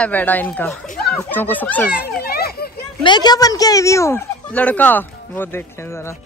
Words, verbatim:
बेड़ा इनका बच्चों को सबसे। मैं क्या बन के आई हुई हूँ? लड़का। वो देखें जरा।